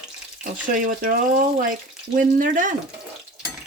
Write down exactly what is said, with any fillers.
I'll show you what they're all like when they're done.